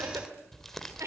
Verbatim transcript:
(no speech)